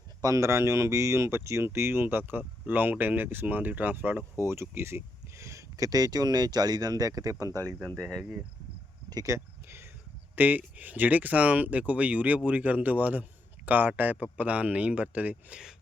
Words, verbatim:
ਪੰਦਰਾਂ ਜੂਨ, ਵੀਹ ਜੂਨ, ਪੱਚੀ ਜੂਨ, ਤੀਹ ਜੂਨ ਤੱਕ ਲੌਂਗ ਟਾਈਮ ਦੀਆਂ ਕਿਸਮਾਂ ਦੀ ਟਰਾਂਸਪਲਾਂਟ ਹੋ ਚੁੱਕੀ ਸੀ। ਕਿਤੇ ਝੋਨੇ ਚਾਲੀ ਦਿਨ ਦੇ, ਕਿਤੇ ਪੰਤਾਲੀ ਦਿਨ ਦੇ ਹੈਗੇ ਆ, ਠੀਕ ਹੈ। ਅਤੇ ਜਿਹੜੇ ਕਿਸਾਨ ਦੇਖੋ ਬਈ ਯੂਰੀਆ ਪੂਰੀ ਕਰਨ ਤੋਂ ਬਾਅਦ ਕਾਰ ਟਾਈਪ ਪ੍ਰਧਾਨ ਨਹੀਂ ਵਰਤਦੇ,